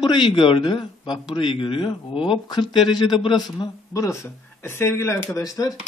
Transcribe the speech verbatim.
Burayı gördü. Bak burayı görüyor. Hop kırk derecede burası mı? Burası. E sevgili arkadaşlar